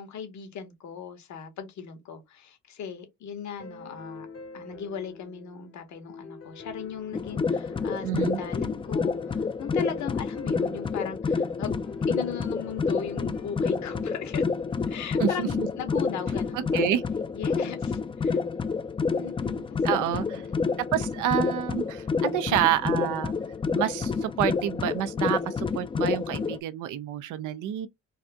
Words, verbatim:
Yung kaibigan ko sa pagkilom ko. Kasi yun nga 'no, ah, ah, naghiwalay kami nung tatay nung anak ko. Siya rin yung naging, ah, Mm. sandalan ko nung talagang alam mo yun, yung parang, ah, inano na ng mundo yung buhay ko parang gano'n. Parang nagunaw gano'n. Okey. Yes. Mm, tas Oo. Tapos, um, ano siya, ah, mas supportive ba mas nakaka-support ba yung kaibigan mo emotionally?